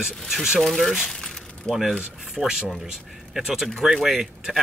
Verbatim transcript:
Two cylinders, one is four cylinders. And so it's a great way to